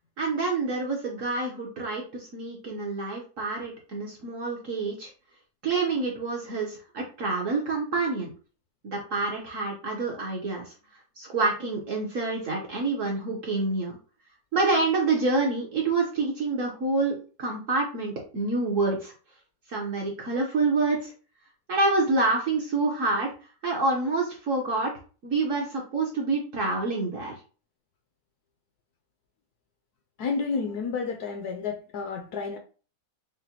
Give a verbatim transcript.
And then there was a guy who tried to sneak in a live parrot in a small cage, claiming it was his a travel companion. The parrot had other ideas, squawking insults at anyone who came near. By the end of the journey, it was teaching the whole compartment new words, some very colorful words, and I was laughing so hard I almost forgot we were supposed to be traveling there. And do you remember the time when the uh, train